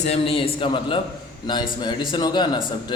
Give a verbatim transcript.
Same नहीं है, इसका मतलब ना इसमें एडिशन होगा ना सब्ट्रैक्शन।